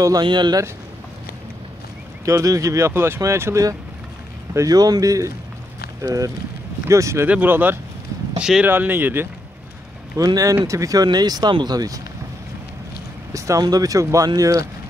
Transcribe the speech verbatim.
olan yerler gördüğünüz gibi yapılaşmaya açılıyor ve yoğun bir e, göçle de buralar şehir haline geliyor. Bunun en tipik örneği İstanbul tabii ki. İstanbul'da birçok banliyö